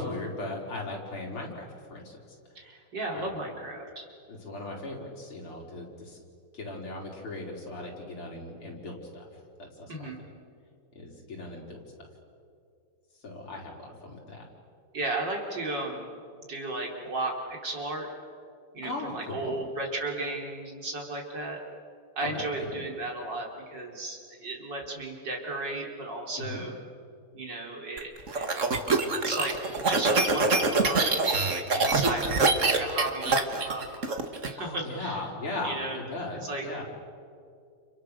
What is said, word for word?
weird, but I like playing Minecraft, for instance. Yeah, I love Minecraft. It's one of my favorites, you know, to just get on there. I'm a creative, so I like to get out and, and build stuff. That's that's my hmm thing, is get on and build stuff. So I have a lot of fun with that. Yeah, I like to um do like block pixel art, you know, from Oh, like old cool. retro games and stuff like that. I Okay. enjoy doing that a lot because it lets me decorate, but also, hmm you know, it it it's like just a fun like side project, like a hobby of mine. Yeah, You yeah, know, it it's does. like Yeah.